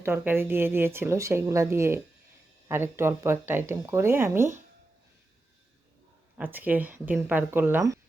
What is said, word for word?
তরকারি দিয়ে দিয়েছিল, সেইগুলা দিয়ে আরেকটু অল্প একটা আইটেম করে আমি আজকে দিন পার করলাম।